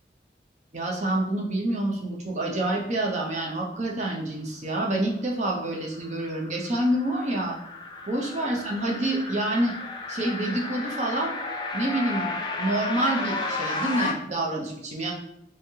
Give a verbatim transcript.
Ya sen bunu bilmiyor musun? Bu çok acayip bir adam yani hakikaten cins ya. Ben ilk defa böylesini görüyorum. Geçen gün var ya boş versen hadi yani şey dedikodu falan ne bileyim normal bir şey değil mi davranış biçimi? Yani